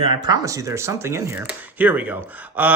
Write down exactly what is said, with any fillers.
I promise you there's something in here. Here we go. Uh,